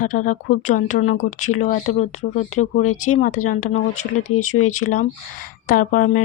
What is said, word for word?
মাথাটা খুব যন্ত্রণা করছিল, এত রৌদ্র রৌদ্র ঘুরেছি, মাথা যন্ত্রণা করছিল, দিয়ে শুয়েছিলাম। তারপর আমি